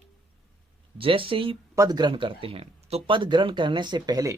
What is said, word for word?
जैसे ही पद ग्रहण करते हैं तो पद ग्रहण करने से पहले